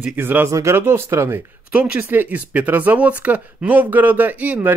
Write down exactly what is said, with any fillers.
из разных городов страны, в том числе из Петрозаводска, Новгорода и Норильска.